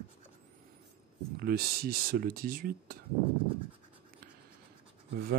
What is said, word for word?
le six, le dix-huit, vingt